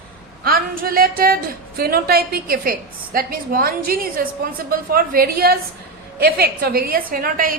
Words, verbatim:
Unrelated phenotypic effects. That means one gene is responsible for various effects or various phenotypes